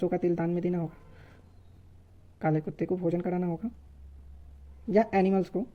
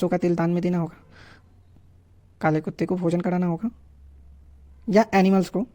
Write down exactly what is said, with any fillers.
सूखा तिल दान में देना होगा, काले कुत्ते को भोजन कराना होगा, या एनिमल्स को